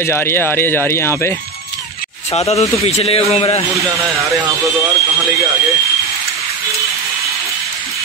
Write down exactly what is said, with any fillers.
जा रही है आ रही है जा रही है यहाँ पे। छाता तो तू पीछे लेके घूम रहा है। जाना है यार यहाँ पे तो यार, कहाँ लेके आ गए।